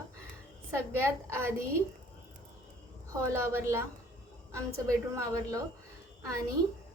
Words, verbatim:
सगळ्यात आधी हॉल आवरला, आमचं बेडरूम आवरलं आणि